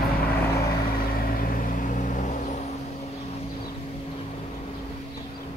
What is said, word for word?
(no speech)